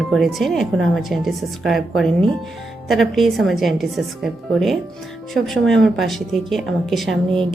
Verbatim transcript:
করেছেন এখনও আমার চ্যানেলটি সাবস্ক্রাইব করেননি তারা প্লিজ আমার চ্যানেলটি সাবস্ক্রাইব করে সবসময় আমার পাশে থেকে আমাকে সামনে